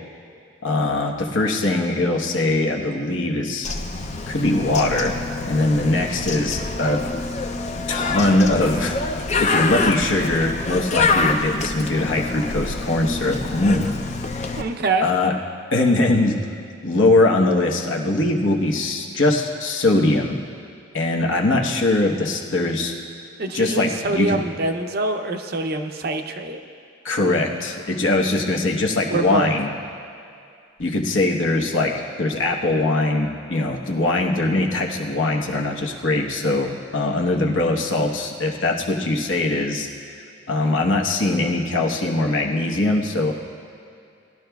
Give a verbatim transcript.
Uh, the first thing it'll say, I believe, is could be water, and then the next is a ton of, if you're lucky, sugar. Most likely you'll get some good high fructose corn syrup. Mm. Okay. Uh, and then lower on the list, I believe, will be just sodium, and I'm not sure if this there's Did just you like sodium you, benzoyl or sodium citrate. Correct. It, I was just going to say, just like wine. You could say there's like, there's apple wine, you know, wine, there are many types of wines that are not just grapes. So uh, under the umbrella of salts, if that's what you say it is, um, I'm not seeing any calcium or magnesium. So